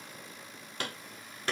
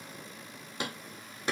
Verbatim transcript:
(no speech)